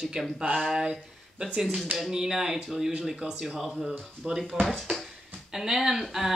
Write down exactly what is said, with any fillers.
you can buy, but since it's Bernina, it will usually cost you half a body part. And then uh,